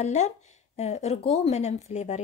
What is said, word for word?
እርጎ ምንም ፍሌቨር